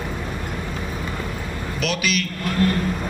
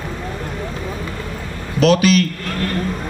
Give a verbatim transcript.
ਬਹੁਤ ਹੀ